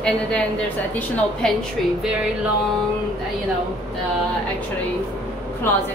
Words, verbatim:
And then there's additional pantry, very long, you know, uh, actually closet